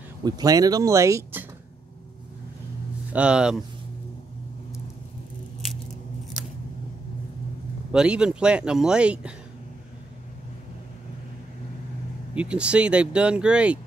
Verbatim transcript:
We planted them late. Um, but even planting them late, you can see they've done great.